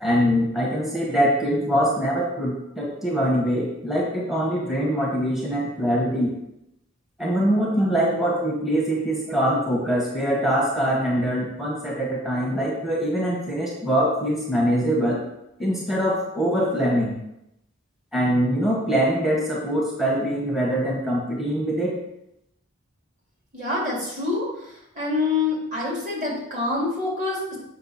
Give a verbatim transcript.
And I can say that guilt was never productive anyway. Like it only drained motivation and clarity. And one more thing, like what replace it is calm focus, where tasks are handled one set at a time. Like uh, even unfinished work feels manageable instead of overwhelming. And you know, planning that supports well-being rather than competing with it. Yeah, that's true. And I would say that calm focus